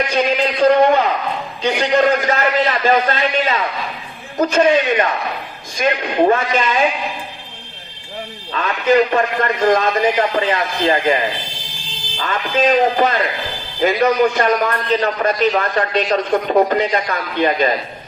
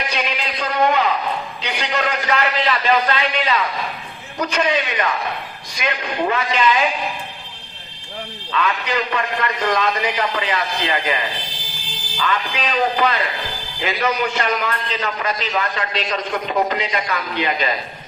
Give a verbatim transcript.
चीनी मिल शुरू हुआ, किसी को रोजगार मिला, व्यवसाय मिला, कुछ नहीं मिला। सिर्फ हुआ क्या है, आपके ऊपर कर्ज लादने का प्रयास किया गया है, आपके ऊपर हिंदू मुसलमान की नफरती भाषण देकर उसको थोपने का काम किया गया है।